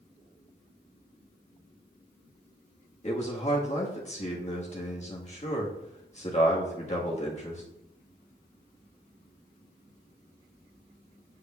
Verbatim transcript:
"It was a hard life at sea in those days, I'm sure," said I with redoubled interest.